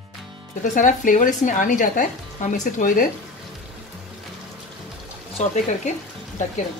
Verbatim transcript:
जब तक सारा फ्लेवर इसमें आ नहीं जाता है हम इसे थोड़ी देर सौते करके ढक के रखें।